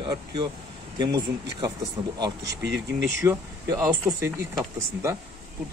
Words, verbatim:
artıyor. Temmuz'un ilk haftasında bu artış belirginleşiyor ve Ağustos ayının ilk haftasında burada